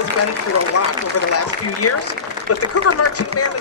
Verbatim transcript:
has been through a lot over the last few years, but the Cougar Marching Band